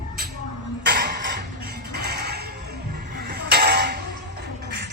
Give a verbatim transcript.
(no speech)